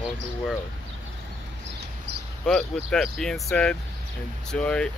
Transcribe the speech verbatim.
whole new world. But with that being said, enjoy